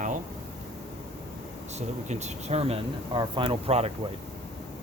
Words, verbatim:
now so that we can determine our final product weight.